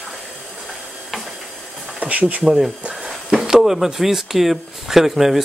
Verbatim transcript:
פשוט שמרים. טוב, האמת ויסקי, חלק מהוויסקי